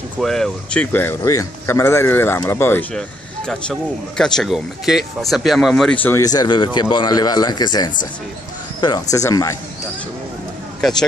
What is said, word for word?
cinque euro. cinque euro, via. Camera d'aria leviamola, poi. C'è cacciagomme. Cacciagomme, che Fa... sappiamo che a Maurizio non gli serve perché no, è buono a levarla anche senza. Sì. Però non si sa mai. Cacciagomme. Caccia